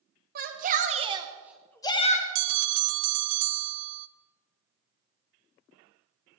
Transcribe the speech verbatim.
I'll tell you. Get out!